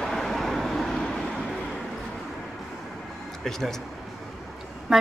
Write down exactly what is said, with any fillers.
Echt nett.